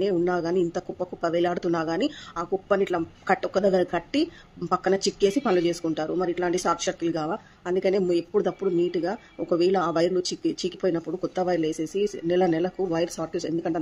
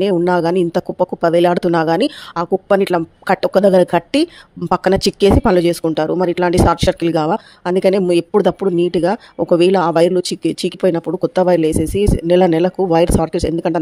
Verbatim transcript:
ఉన్నా కానీ ఇంత కుప్ప కుప్ప వేలాడుతున్నా కానీ ఆ కుప్పని ఇట్లా కట్టి ఒక్క దగ్గర కట్టి పక్కన చిక్కేసి పనులు చేసుకుంటారు. మరి ఇట్లాంటి షార్ట్ సర్కిల్ కావా? అందుకనే ఎప్పుడప్పుడు నీట్గా ఒకవేళ ఆ వైర్లు చిక్కి చీకిపోయినప్పుడు కొత్త వైర్లు వేసేసి నెల నెలకు వైర్ షార్టేజ్, ఎందుకంటే